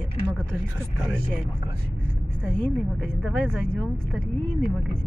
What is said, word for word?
Много туристов приезжает. Старинный магазин. Давай зайдем в старинный магазин.